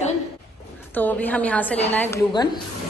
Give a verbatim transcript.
तो अभी हम यहाँ से लेना है ग्लूगन।